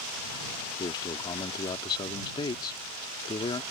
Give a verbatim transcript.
They're still common throughout the southern states. Still here.